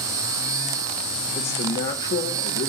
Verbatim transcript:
It's the natural